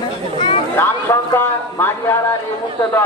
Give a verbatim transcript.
নাম সংখ্যা মারিয়ারা রেমুচেদ